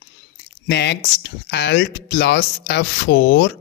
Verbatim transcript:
Next, Alt plus F four.